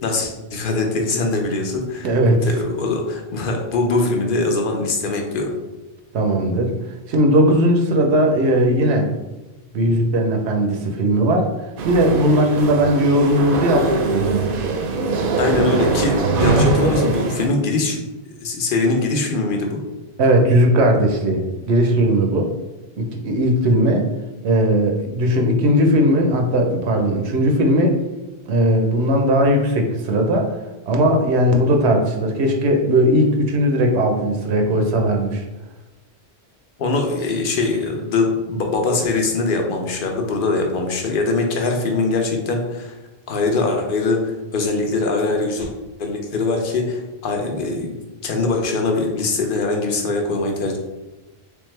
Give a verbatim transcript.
Nasıl dikkat ettiğini sen de biliyorsun. Evet. Tabii o da, bu, bu filmi de o zaman listeme ekliyorum. Tamamdır. Şimdi dokuzuncu sırada e, yine bir Yüzüklerin Efendisi filmi var. Yine bunun hakkında bence yorumumuzu yaptık. Aynen öyle ki yanlış hatırlamıyorsam bu filmin giriş serinin giriş filmi miydi bu? Evet, Yüzük Kardeşliği. Giriş filmi bu. İlk, ilk filmi. E, düşün ikinci filmi, hatta pardon üçüncü filmi e, bundan daha yüksek bir sırada. Ama yani bu da tartışılır. Keşke böyle ilk üçünü direkt altıncı sıraya koysalarmış. Onu e, şey The Baba serisinde de yapmamışlardı. Burada da yapmamışlar. Ya demek ki her filmin gerçekten ayrı ayrı özellikleri, ayrı ayrı güzellikleri var ki ayrı- e, kendi başlarına bir listede herhangi bir sıraya koymayı tercih